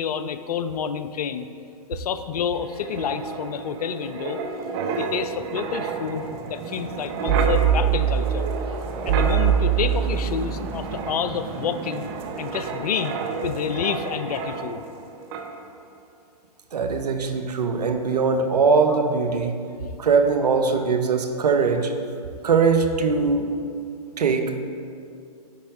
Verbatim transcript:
On a cold morning train, the soft glow of city lights from a hotel window, the taste of local food that feels like comfort wrapped in culture, and the moment you take off your shoes after hours of walking and just breathe with relief and gratitude. That is actually true, and beyond all the beauty, traveling also gives us courage courage to take